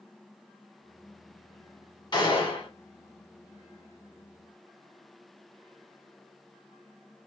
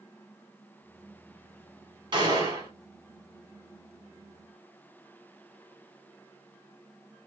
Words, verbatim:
(no speech)